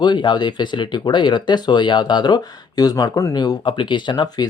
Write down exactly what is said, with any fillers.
ಯಾವುದೇ ಫೆಸಿಲಿಟಿ ಕೂಡ ಇರುತ್ತೆ. ಸೊ ಯಾವುದಾದ್ರೂ ಯೂಸ್ ಮಾಡ್ಕೊಂಡು ನೀವು ಅಪ್ಲಿಕೇಶನ್ನ ಫೀಸ್